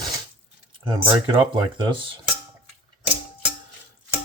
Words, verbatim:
and break it up like this.